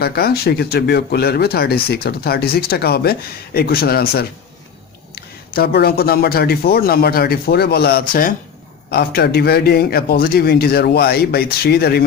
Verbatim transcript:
টাকা, সেই ক্ষেত্রে বিয়োগ করলে আসবে থার্টি সিক্স, অর্থাৎ থার্টি সিক্স টাকা হবে এই কোশ্চেনের আনসার। তারপর অঙ্ক number thirty four number thirty ফোরে বলা আছে after dividing A positive integer Y by three the